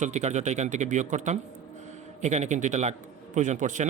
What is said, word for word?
চলতি কার্যটা এখান থেকে বিয়োগ করতাম, এখানে কিন্তু এটা লাগ প্রয়োজন পড়ছে না।